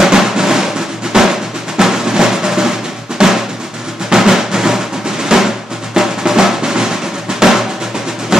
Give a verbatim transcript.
(no speech)